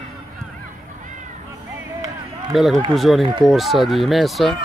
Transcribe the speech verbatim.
Bella conclusione in corsa di Mesa.